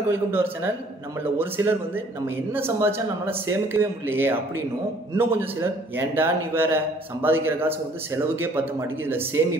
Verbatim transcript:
Welcome to our channel. நம்மள ஒரு சிலர் வந்து நம்ம என்ன சம்பாதிச்சா நம்மளால சேமிக்கவே முடியலையே அப்படின்னும், இன்னும் கொஞ்சம் சிலர் ஏன்டா நீ வேற சம்பாதிக்கிற காசு வந்து செலவுக்கே பத்த மாட்டேங்குது, இதில் சேமி